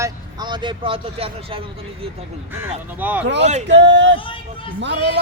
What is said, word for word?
আমাদের প্রয়াত চেয়ারম্যান সাহেবের মতো নিয়ে থাকুন। ধন্যবাদ।